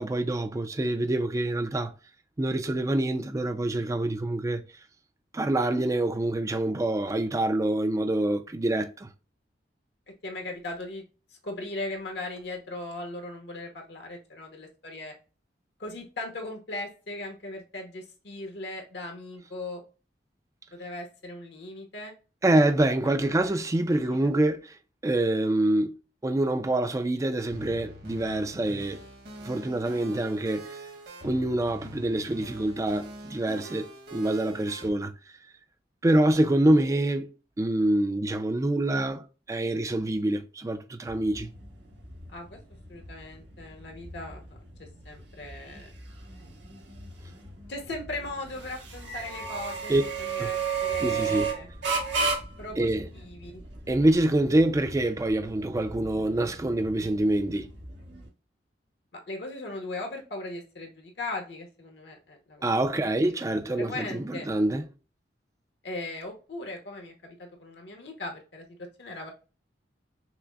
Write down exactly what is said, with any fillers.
poi dopo, se vedevo che in realtà non risolveva niente, allora poi cercavo di comunque parlargliene o comunque diciamo un po' aiutarlo in modo più diretto. E ti è mai capitato di scoprire che magari dietro al loro non volere parlare c'erano delle storie così tanto complesse che anche per te gestirle da amico poteva essere un limite? Eh beh, in qualche caso sì, perché comunque, ehm, ognuno un po' ha la sua vita ed è sempre diversa e fortunatamente anche ognuno ha proprio delle sue difficoltà diverse in base alla persona. Però secondo me, mhmm, diciamo nulla è irrisolvibile, soprattutto tra amici. Ah, questo assolutamente. Nella vita c'è sempre c'è sempre modo per affrontare le cose, E bisogna sì, sì, sì. essere E propositivi. e invece secondo te perché poi appunto qualcuno nasconde i propri sentimenti? Ma le cose sono due: o per paura di essere giudicati, che secondo me è la cosa Ah okay, più certo, è abbastanza frequente, importante. ehm, oppure, come mi è capitato con una mia amica, perché la situazione era